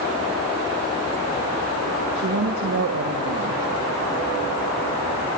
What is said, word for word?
She wanted to know everything.